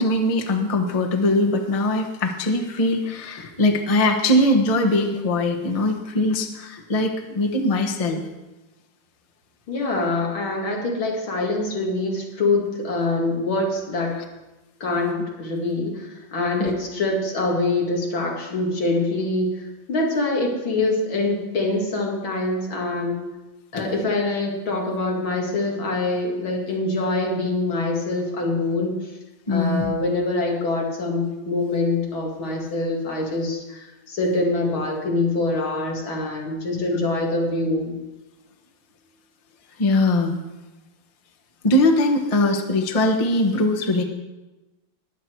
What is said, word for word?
made me uncomfortable, but now I actually feel like I actually enjoy being quiet. You know, it feels like meeting myself. Yeah, and I think like silence reveals truth and words that can't reveal, and it strips away distraction gently. That's why it feels intense sometimes. And uh, if I like talk about myself, I like enjoy being myself alone. Uh, whenever I got some moment of myself, I just sit in my balcony for hours and just enjoy the view. Yeah. Do you think uh, spirituality improves relationships?